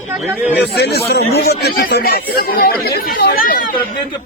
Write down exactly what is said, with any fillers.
Несе ли срамувати питання?